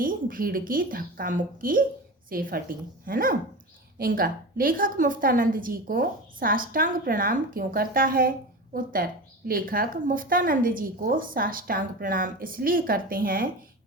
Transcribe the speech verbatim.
भीड़ की धक्का मुक्की से फटी, है ना। इनका लेखक मुफ्तानंद जी को साष्टांग प्रणाम क्यों करता है? उत्तर, लेखक मुफ्तानंद जी को साष्टांग प्रणाम इसलिए करते हैं